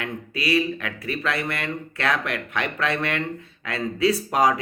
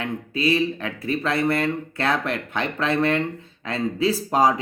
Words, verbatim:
and tail at three prime end, cap at five prime end, and this part